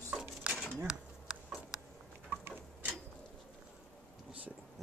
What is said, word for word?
In there.